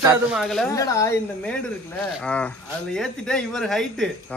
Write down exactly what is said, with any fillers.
இந்த மேடு இருக்குல்ல அதுல ஏத்திட்டேன் இவர் ஹைட்